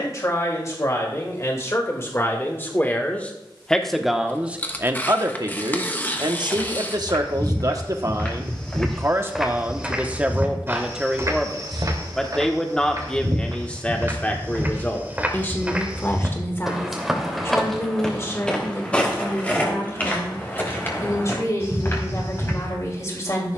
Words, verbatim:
Then try inscribing and circumscribing squares, hexagons, and other figures, and see if the circles thus defined would correspond to the several planetary orbits, but they would not give any satisfactory result. He flashed in his eyes, trembling in his shirt and the blood of his hand. He entreated he would endeavor to moderate his resentment.